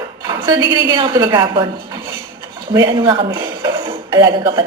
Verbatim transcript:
So, di ka rin kayo nakatulog kahapon? May ano nga kami, alagang kapatid.